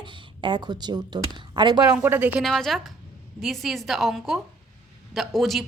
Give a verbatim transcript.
এক হচ্ছে উত্তর। আরেকবার অঙ্কটা দেখে নেওয়া যাক। দিস ইজ দ্য অঙ্ক, দ্য ওজি